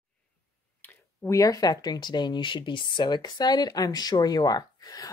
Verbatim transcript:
We are factoring today and you should be so excited. I'm sure you are.